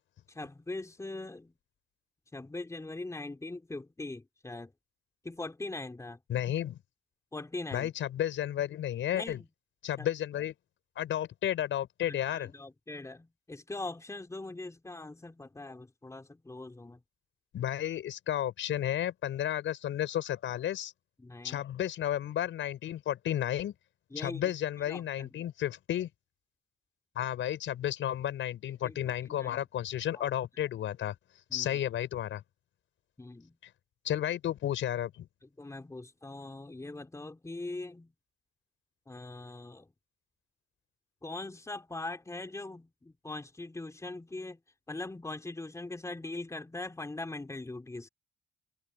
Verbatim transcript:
छब्बीस छब्बीस जनवरी nineteen fifty शायद, कि फोर्टी नाइन था। नहीं फोर्टी नाइन भाई, छब्बीस जनवरी नहीं है, छब्बीस जनवरी अडॉप्टेड अडॉप्टेड यार, अडॉप्टेड है। इसके ऑप्शंस दो मुझे, इसका आंसर पता है, बस थोड़ा सा क्लोज हूं मैं। भाई इसका ऑप्शन है पंद्रह अगस्त उन्नीस सौ सैतालीस, छब्बीस नवंबर नाइनटीन फोर्टी नाइन, छब्बीस जनवरी नाइनटीन फिफ्टी। हाँ भाई, छब्बीस नवंबर नाइनटीन फोर्टी नाइन को हमारा कॉन्स्टिट्यूशन अडॉप्टेड हुआ था। सही है भाई तुम्हारा। चल भाई तू पूछ यार अब। तो मैं पूछता हूँ, ये बताओ कि आ, कौन सा पार्ट है जो कॉन्स्टिट्यूशन के मतलब कॉन्स्टिट्यूशन के साथ डील करता है फंडामेंटल ड्यूटीज।